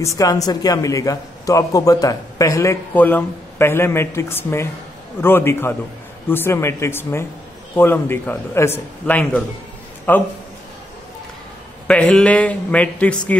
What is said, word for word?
इसका आंसर क्या मिलेगा? तो आपको पता है, पहले कॉलम पहले मैट्रिक्स में रो दिखा दो, दूसरे मैट्रिक्स में कॉलम दिखा दो, ऐसे लाइन कर दो। अब पहले मैट्रिक्स की